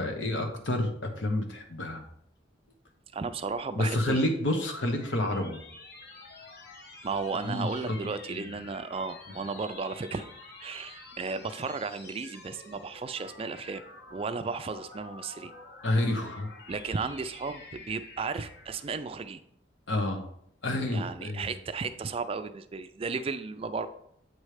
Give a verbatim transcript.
ايه اكتر افلام بتحبها؟ انا بصراحه بس بحب ال... خليك، بص خليك في العربي. ما هو انا هقول لك مش دلوقتي لان انا اه وانا برضو على فكره آه بتفرج على انجليزي بس ما بحفظش اسماء الافلام ولا بحفظ اسماء الممثلين. ايوه. لكن عندي صحاب بيبقى عارف اسماء المخرجين. اه ايوه يعني ايوه. حته حته صعبه قوي بالنسبه لي، ده ليفل ما بعرف.